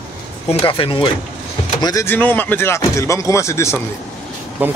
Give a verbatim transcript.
pour me faire nous. Moi, je dis non, je vais mettre la côté. Je vais commencer à descendre.